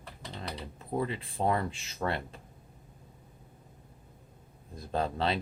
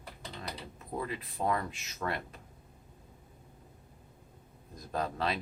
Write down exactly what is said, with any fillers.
All right, imported farm shrimp is about ninety